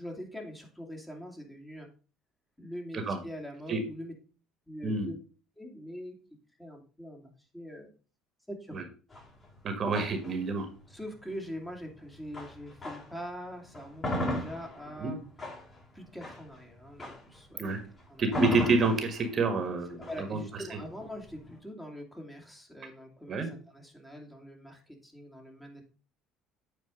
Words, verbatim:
Je dois être le cas, mais surtout récemment, c'est devenu, heu, le métier D'accord à la mode ou et le métier le mmh. mais qui crée un peu un marché, heu, Ouais. saturé. D'accord, ouais, évidemment. Sauf que j'ai moi j'ai p j'ai j'ai fait le pas, ça remonte déjà Mmh à mh. plus de quatre ans en arrière, hein, même plus, ouais, Ouais. plus de quatre ans en Tu é mais tu arrière. étais dans quel secteur, C'est heu, voilà et avant de justement passer avant moi j'étais plutôt dans le commerce, heu, dans le commerce Ouais. international, dans le marketing, dans le mana